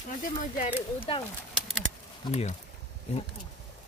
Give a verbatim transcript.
Nanti mau cari udang. Iya. Ini